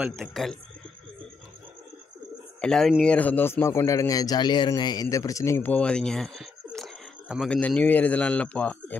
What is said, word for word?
வாழ்த்துக்கள். எல்லோரும் நியூ இயரை சந்தோஷமாக கொண்டாடுங்க, ஜாலியாக இருங்க, எந்த பிரச்சனைக்கும் போகாதீங்க. நமக்கு இந்த நியூ இயர் இதெல்லாம் இல்லைப்பா.